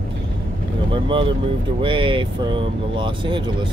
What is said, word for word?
You know, my mother moved away from the Los Angeles